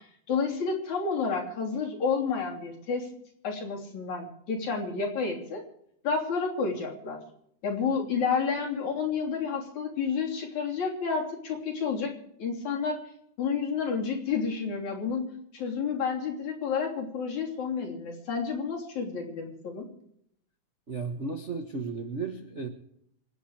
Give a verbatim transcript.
Dolayısıyla tam olarak hazır olmayan bir test aşamasından geçen bir yapay eti raflara koyacaklar. Ya bu ilerleyen bir on yılda bir hastalık yüzde yüz çıkaracak ve artık çok geç olacak. İnsanlar bunun yüzünden ölecek diye düşünüyorum. Ya bunun çözümü bence direkt olarak bu projeye son verilmesi. Sence bu nasıl çözülebilir bu sorun? Ya bu nasıl çözülebilir? E,